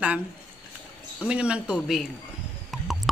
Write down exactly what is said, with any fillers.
Uminom ng tubig.